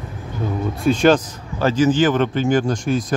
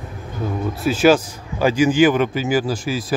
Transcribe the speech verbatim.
Вот сейчас один евро примерно шестьдесят